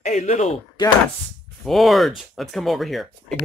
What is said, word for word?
Hey, little gas forge, let's come over here.